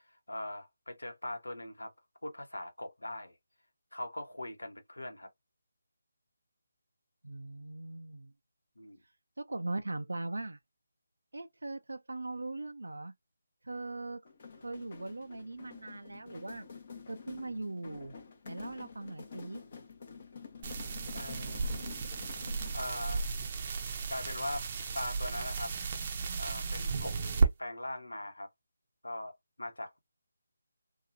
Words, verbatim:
เอ่อไปเจอปลาตัวหนึ่งครับพูดภาษากบได้เขาก็คุยกันเป็นเพื่อนครับอืมอืมแล้วกบน้อยถามปลาว่าเอ๊ะเธอเธอฟังเรารู้เรื่องเหรอเธอเธออยู่บนโลกใบนี้มานานแล้วหรือว่าเธอเพิ่งมาอยู่ไหนเล่าให้เราฟังหน่อยสิเอ่อกลายเป็นว่าปลาตัวนั้นนะครับอ่าเป็นกบที่แปลงร่างมาครับก็มาจาก